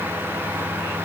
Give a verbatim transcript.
(no speech)